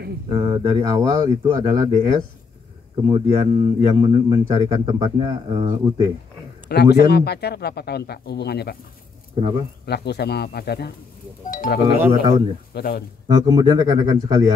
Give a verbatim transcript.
e, dari awal itu adalah D S, kemudian yang men mencarikan tempatnya e, U T. Pelaku kemudian sama pacar berapa tahun Pak hubungannya Pak? Kenapa? Pelaku sama pacarnya berapa tahun? Dua tahun ya. Dua tahun. E, kemudian rekan-rekan sekalian.